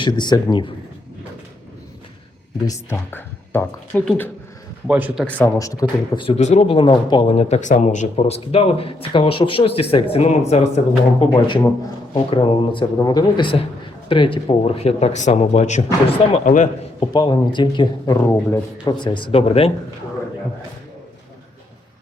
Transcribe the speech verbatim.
шістдесят днів. Десь так. Так, ну тут бачу так само, штукатурка всюди зроблена, опалення так само вже порозкидали. Цікаво, що в шостій секції, ну ми зараз це вам побачимо, окремо на це будемо дивитися. Третій поверх я так само бачу те ж саме, але опалення тільки роблять в процесі. Добрий день.